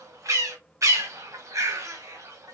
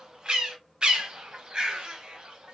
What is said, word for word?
(no speech)